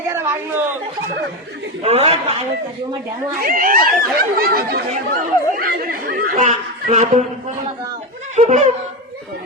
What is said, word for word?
ভাঙলো